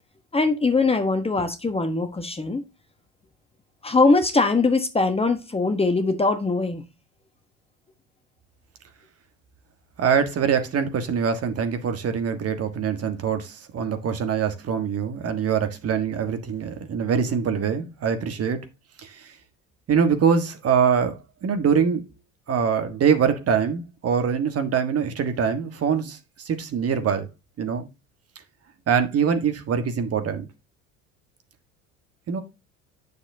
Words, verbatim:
And even I want to ask you one more question. How much time do we spend on phone daily without knowing? Uh, it's a very excellent question you ask, and thank you for sharing your great opinions and thoughts on the question I asked from you. And you are explaining everything uh, in a very simple way. I appreciate. You know, because uh, you know during uh, day work time or you know sometime you know study time, phones sits nearby. You know, and even if work is important, you know